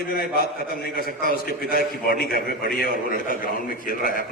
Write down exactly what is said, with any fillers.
बात खत्म नहीं कर सकता। उसके पिता की बॉडी घर में पड़ी है और वो लड़का ग्राउंड में खेल रहा है।